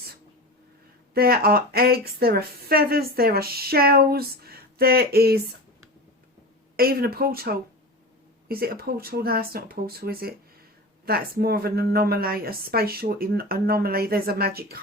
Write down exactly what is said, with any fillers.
There are eggs, there are feathers, there are shells, there is even a portal. Is it a portal? No, it's not a portal, is it? That's more of an anomaly, a spatial anomaly. There's a magic